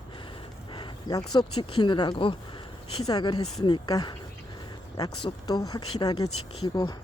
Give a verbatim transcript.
약속 지키느라고 시작을 했으니까 약속도 확실하게 지키고